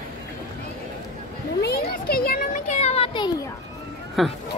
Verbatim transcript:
No me digas que ya no me queda batería.